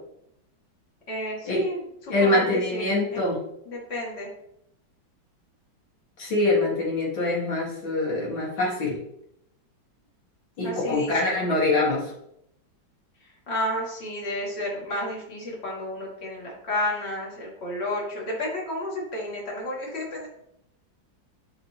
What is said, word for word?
El, Sí, el supongo que sí, es, mantenimiento, sí, el mantenimiento es más, eh, más fácil. Y po- así con canas dicen. no digamos. Ah, sí, debe ser más difícil cuando uno tiene las canas, el colocho. Depende cómo se peine, también. Es que depende.